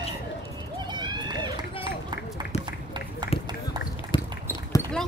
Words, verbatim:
Long.